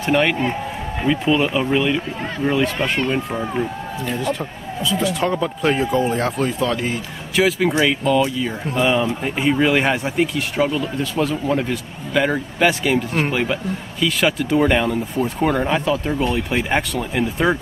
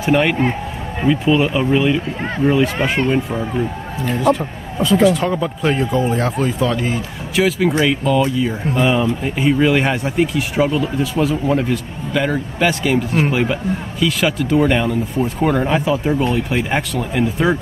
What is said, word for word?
tonight, and we pulled a, a really, really special win for our group. Yeah, just, talk, just, just talk about the play of your goalie. I really thought he... Joe's been great all year. Mm-hmm. um, he really has. I think he struggled. This wasn't one of his better, best games he's mm-hmm. played, but he shut the door down in the fourth quarter, and mm-hmm. I thought their goalie played excellent in the third